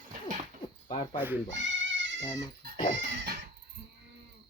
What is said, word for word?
पार पाहिजे बा.